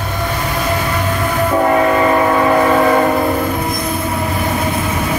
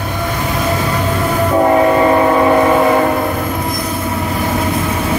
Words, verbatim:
(no speech)